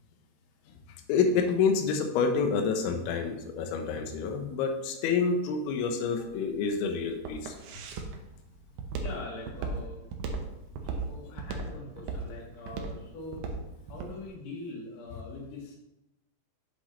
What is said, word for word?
It, it means disappointing others sometimes, uh, sometimes, you know, but staying true to yourself i- is the real peace. Yeah, like uh, so I had one question like uh, so how do we deal uh, with this